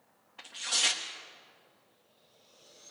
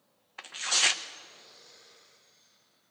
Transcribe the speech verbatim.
(no speech)